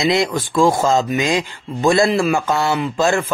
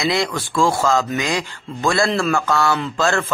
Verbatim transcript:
मैंने उसको ख्वाब में बुलंद मकाम पर